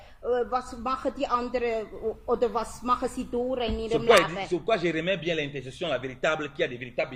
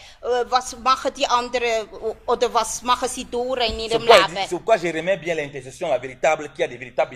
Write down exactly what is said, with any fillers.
Euh, was machen die anderen oder was machen sie durch in ihrem Leben? C'est pourquoi je remets bien l'intercession, la véritable, qui a des véritables